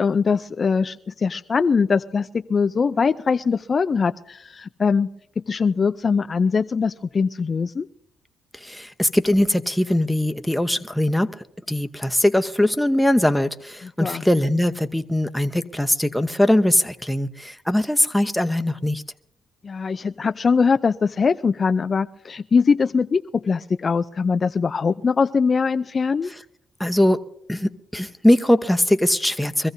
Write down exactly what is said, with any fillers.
Und das, äh, sch ist ja spannend, dass Plastikmüll so weitreichende Folgen hat. Ähm, gibt es schon wirksame Ansätze, um das Problem zu lösen? Es gibt Initiativen wie The Ocean Cleanup, die Plastik aus Flüssen und Meeren sammelt. Und Super. viele Länder verbieten Einwegplastik und fördern Recycling. Aber das reicht allein noch nicht. Ja, ich habe schon gehört, dass das helfen kann, aber wie sieht es mit Mikroplastik aus? Kann man das überhaupt noch aus dem Meer entfernen? Also Mikroplastik ist schwer zu